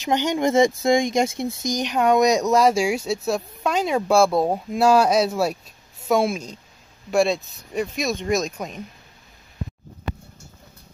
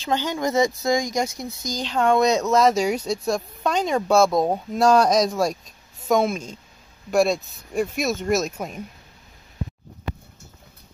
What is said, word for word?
my hand with it so you guys can see how it lathers. It's a finer bubble, not as like foamy, but it's it feels really clean.